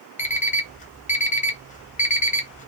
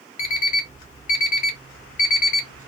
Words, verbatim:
(no speech)